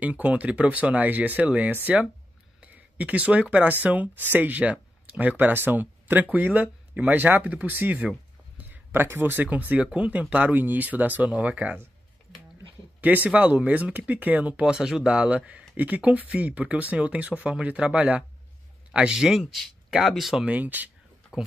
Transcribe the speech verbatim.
encontre profissionais de excelência e que sua recuperação seja uma recuperação tranquila e o mais rápido possível, para que você consiga contemplar o início da sua nova casa. Que esse valor, mesmo que pequeno, possa ajudá-la e que confie, porque o Senhor tem sua forma de trabalhar. A gente cabe somente confiar.